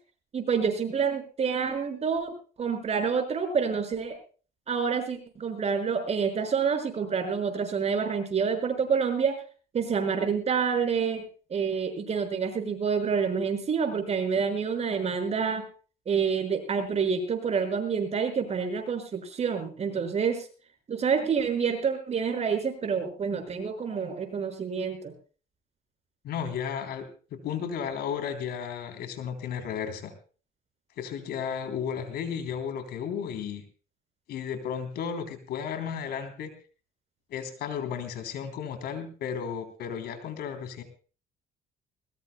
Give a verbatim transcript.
Y pues yo estoy planteando comprar otro, pero no sé ahora si comprarlo en esta zona, si comprarlo en otra zona de Barranquilla o de Puerto Colombia, que sea más rentable eh, y que no tenga este tipo de problemas encima, porque a mí me da miedo una demanda eh, de- al proyecto por algo ambiental y que pare la construcción. Entonces, tú sabes que yo invierto en bienes raíces, pero pues no tengo como el conocimiento. No, ya al, al punto que va la obra ya eso no tiene reversa. Eso ya hubo las leyes, ya hubo lo que hubo y, y de pronto lo que puede haber más adelante es a la urbanización como tal, pero, pero ya contra la residencia.